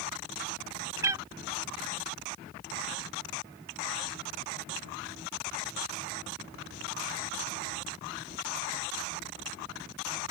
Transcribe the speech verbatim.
(no speech)